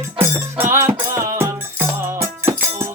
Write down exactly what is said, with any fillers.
(no speech)